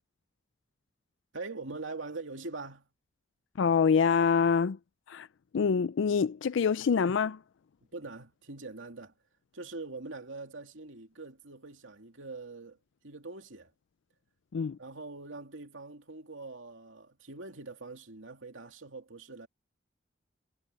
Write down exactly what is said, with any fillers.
哎，我们来玩个游戏吧。好呀，嗯，你这个游戏难吗？不难，挺简单的，就是我们两个在心里各自会想一个一个东西，嗯，然后让对方通过提问题的方式，你来回答是或不是来。